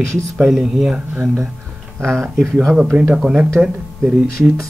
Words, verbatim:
sheets piling here, and uh, if you have a printer connected, the sheets